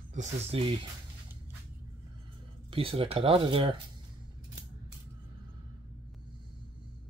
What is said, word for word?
This is the piece that I cut out of there.